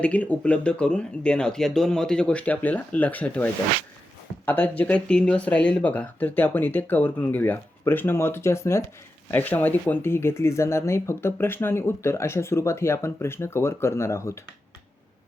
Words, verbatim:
देखील उपलब्ध करून देणार आहोत। या दोन महत्त्वाच्या गोष्टी आपल्याला लक्षात ठेवायच्या आहेत। आता जे काही तीन दिवस राहिलेले बघा तर ते आपण इथे कव्हर करून घेऊया। प्रश्न महत्त्वाचे असणार आहेत, एक्स्ट्रा माहिती कोणतीही घेतली जाणार नाही, फक्त प्रश्न आणि उत्तर अशा स्वरूपात हे आपण प्रश्न कव्हर करणार आहोत।